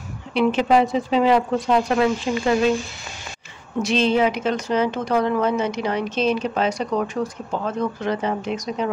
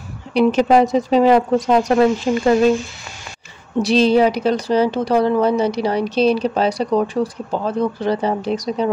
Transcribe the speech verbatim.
इनके प्राइसेस में मैं आपको साथ साथ मेंशन कर रही हूँ जी। ये आर्टिकल्स जो हैं two thousand one ninety nine के, इनके प्राइस का कोड शूज़ के बहुत ही खूबसूरत है, आप देख सकते हैं।